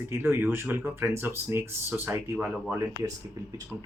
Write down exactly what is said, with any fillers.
సిటీలో యూజువల్గా friends of snakes society వాళ్ళ వాలంటీర్స్కి పిలిపించుకుంటారు.